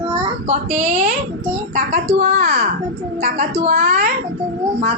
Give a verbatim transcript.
কতে কাকাতুয়া, কাকাতুয়ার